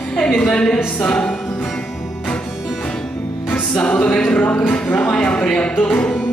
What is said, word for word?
Eli nellessä saavutuneet rock, rama ja priattu.